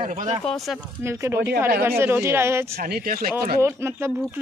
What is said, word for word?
तो सब मिलकर रोटी खा रहे, घर से रोटी लाए हैं और बहुत मतलब भूख